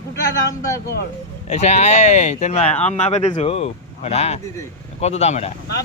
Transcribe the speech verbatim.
আচ্ছা এই তেন ভাই আম মাপে দিছো এটা কত দাম এটা